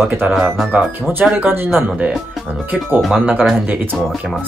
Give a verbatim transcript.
分けたらなんか気持ち悪い感じになるので、あの結構真ん中ら辺でいつも分けます。